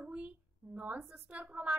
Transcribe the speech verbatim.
हुई non sister chromatid